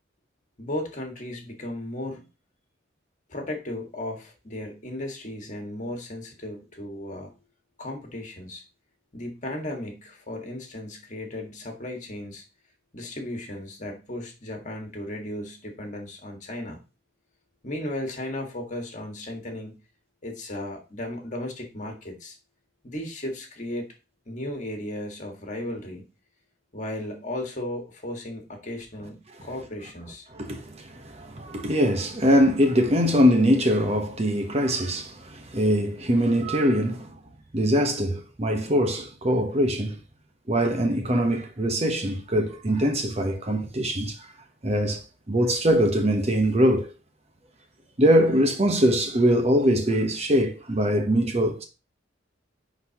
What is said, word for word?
Both countries become more protective of their industries and more sensitive to uh, competitions. The pandemic, for instance, created supply chains distributions that pushed Japan to reduce dependence on China. Meanwhile, China focused on strengthening its uh, dom- domestic markets. These shifts create new areas of rivalry while also forcing occasional cooperations. Yes, and it depends on the nature of the crisis. A humanitarian disaster might force cooperation, while an economic recession could intensify competitions as both struggle to maintain growth. Their responses will always be shaped by mutual